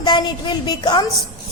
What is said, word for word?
then it will become